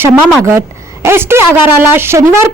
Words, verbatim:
क्षमा मागत S T आगाराला शनिवार